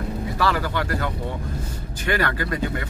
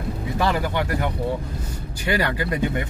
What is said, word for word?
你大了的话，这条河车辆根本就没法